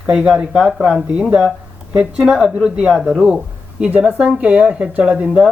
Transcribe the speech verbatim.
ಕೈಗಾರಿಕಾ ಕ್ರಾಂತಿಯಿಂದ ಹೆಚ್ಚಿನ ಅಭಿವೃದ್ಧಿಯಾದರೂ ಈ ಜನಸಂಖ್ಯೆಯ ಹೆಚ್ಚಳದಿಂದ